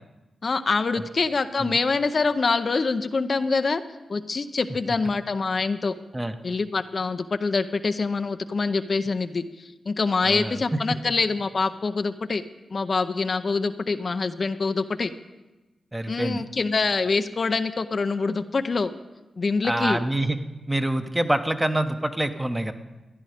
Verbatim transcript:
ఆ! ఆవిడ ఓహ్! ఉతికే గాక హ్మ్. మేమైనా సరే ఒక నాలుగు రోజులు ఉంచుకుంటాం గదా! వచ్చి చెప్పిద్దనమాట మా ఆయనతో. ఆ! "ఎళ్లి పట్ల దుప్పట్లు తడిపెట్టేసేయమను, ఉతకమని" జెప్పేసి అనిద్ది. ఇంకా మాయైతే ఆ! చెప్పనక్కర్లేదు. మా పాపకు ఒక దుప్పటి, మా బాబుకి నాకొక దుప్పటి, మా హస్బెండ్‌కి ఒక దుప్పటి. హ్మ్. సరిపోయింది. కింద వేసుకోవడానికి ఒక రెండు, మూడు దుప్పట్లు ఆ! దిండ్లుకి. మీ మీరు ఉతికే బట్టల కన్నా దుప్పట్లే ఎక్కువున్నాయి గదా!